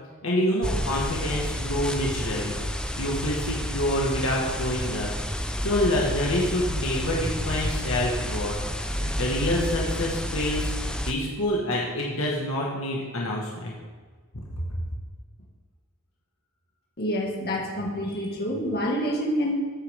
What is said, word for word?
And you know, confidence grows naturally. You feel secure without showing up. So luxury should never define self-worth. The real success feels peaceful and it does not need announcement. Yes, that's completely true. Validation can